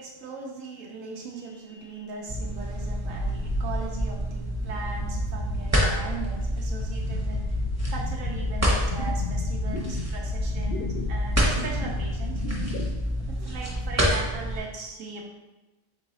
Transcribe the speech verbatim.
Explores the relationships between the symbolism and the ecology of the plants, fungi, and animals associated with cultural events such as festivals, processions, and special occasions. It's like, for example, let's see